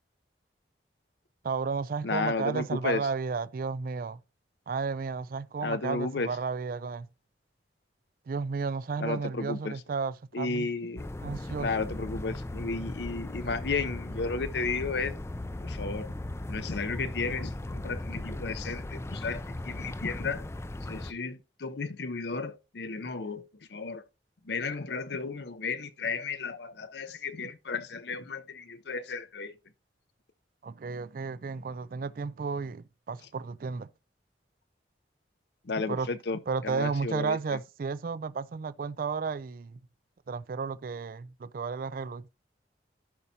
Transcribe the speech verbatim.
No, bro, no sabes cómo me Nada, no te acabas de salvar la preocupes, vida, Dios mío. Madre mía, no sabes cómo nada, me no te acabas de salvar preocupes, la vida con esto. Dios mío, no sabes nada, lo no te nervioso que preocupes. estaba, o sea, estaba muy Y nada, no ansioso. te preocupes. Y, y, y más bien, yo lo que te digo es, por favor, con el salario que tienes, cómprate un equipo decente. Tú sabes que aquí en mi tienda soy, soy el top distribuidor de Lenovo. Por favor, ven a comprarte uno, ven y tráeme la patata esa que tienes para hacerle un mantenimiento decente, ¿viste? Ok, ok, ok, en cuanto tenga tiempo y paso por tu tienda. Dale, Pero, perfecto. pero te Quedamos dejo, así, muchas bro, ¿viste? gracias. Si eso, me pasas la cuenta ahora y te transfiero lo que, lo que vale el arreglo.